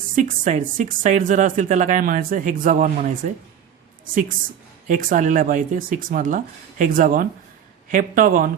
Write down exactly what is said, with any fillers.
Six side six side जर असतील त्याला काय म्हणायचं, हेक्झागॉन म्हणायचं. सिक्स एक्स आलेला आहे पाहिजे, सिक्स मधला हेक्झागॉन. हेप्टागॉन